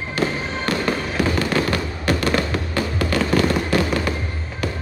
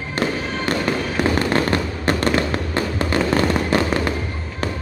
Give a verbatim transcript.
(no speech)